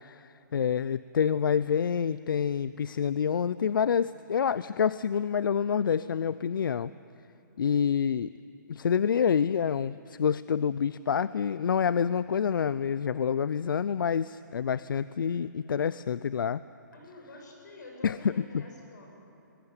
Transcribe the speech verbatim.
É, tem o Vai e Vem, tem piscina de onda, tem várias. Eu acho que é o segundo melhor no Nordeste, na minha opinião. E você deveria ir, é um, se gostou do Beach Park, não é a mesma coisa, não é a mesma, já vou logo avisando, mas é bastante interessante lá. Ah, eu gostei, eu tenho que ir aqui, a Simone.